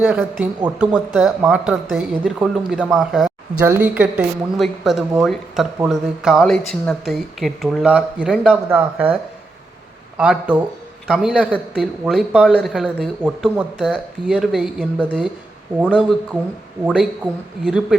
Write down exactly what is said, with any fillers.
தமிழகத்தின் ஒட்டுமொத்த மாற்றத்தை எதிர்கொள்ளும் விதமாக ஜல்லிக்கட்டை முன்வைப்பது போல் தற்பொழுது காளை சின்னத்தை கேட்டுள்ளார். இரண்டாவதாக ஆட்டோ. தமிழகத்தில் உழைப்பாளர்களது ஒட்டுமொத்த வியர்வை என்பது உணவுக்கும் உடைக்கும் இருப்பிட